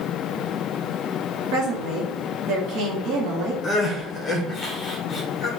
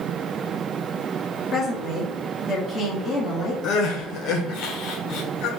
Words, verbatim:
Presently, there came in a lady.